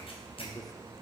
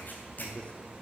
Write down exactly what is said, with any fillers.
Thank you.